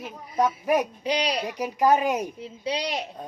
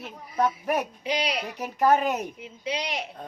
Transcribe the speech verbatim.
Pakbet. Hindi. Chicken curry. Hindi.